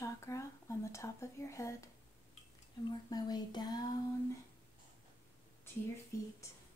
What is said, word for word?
chakra on the top of your head and work my way down to your feet,